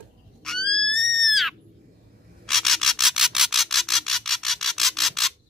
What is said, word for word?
(no speech)